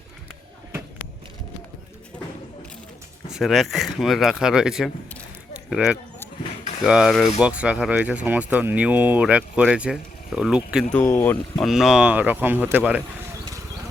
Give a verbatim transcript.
সে rack রাখা রয়েছে, rack আর box রাখা রয়েছে, সমস্ত নিউ র্যাক করেছে। তো লুক কিন্তু অন্য রকম হতে পারে।